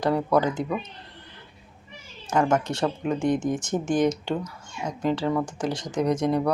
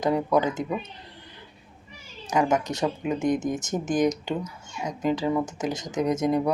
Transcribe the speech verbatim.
আমি পরে দিব। আর বাকি সবগুলো দিয়ে দিয়েছি, দিয়ে একটু এক মিনিটের মতো তেলের সাথে ভেজে নেব।